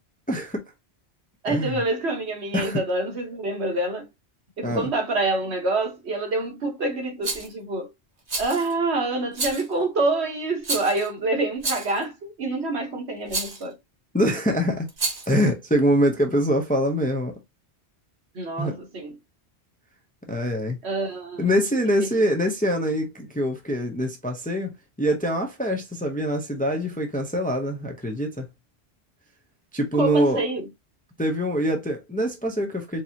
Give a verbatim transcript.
Aí teve uma vez que uma amiga minha, Isadora, não sei se você lembra dela, eu fui Ah, contar pra ela um negócio e ela deu um puta grito assim, tipo, ah, Ana, tu já me contou isso. Aí eu levei um cagaço e nunca mais contei a mesma história. chega um momento que a pessoa fala mesmo. Nossa, sim. Ai, ai. Ah, Nesse, deixa nesse, eu... nesse ano aí que que eu fiquei nesse passeio, ia ter uma festa, sabia? Na cidade e foi cancelada, acredita? Tipo, Qual no. passeio? Teve um. Ia ter. Nesse passeio que eu fiquei